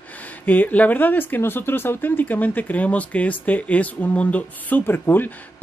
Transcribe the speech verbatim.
Eh, la verdad es que nosotros auténticamente creemos que este es un mundo súper cool.